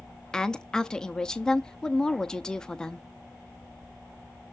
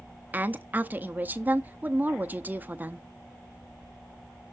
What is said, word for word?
And after enriching them, what more would you do for them?